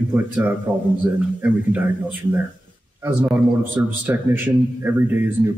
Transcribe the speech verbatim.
input uh, problems in, and we can diagnose from there. As an automotive service technician, every day is a new